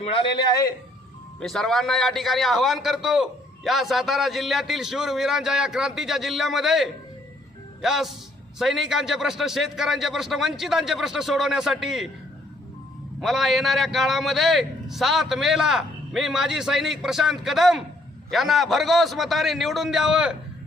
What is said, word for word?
मिळालेले आहे। मी सर्वांना या ठिकाणी आवाहन करतो, या सातारा जिल्ह्यातील शूरवीरांच्या या क्रांतीच्या जिल्ह्यामध्ये या सैनिकांचे प्रश्न, शेतकऱ्यांचे प्रश्न, वंचितांचे प्रश्न सोडवण्यासाठी मला येणाऱ्या काळामध्ये सात मेला मी माजी सैनिक प्रशांत कदम यांना भरघोस मताने निवडून द्यावं